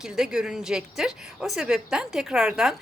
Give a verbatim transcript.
şekilde görünecektir. O sebepten tekrardan